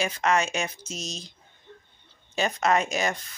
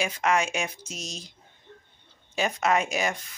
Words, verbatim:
F I F D, F I F